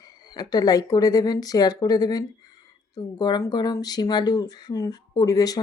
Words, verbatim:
একটা লাইক করে দেবেন, শেয়ার করে দেবেন। তো গরম গরম শিম আলু পরিবেশন